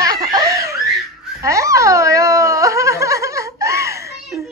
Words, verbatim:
哎呦哟！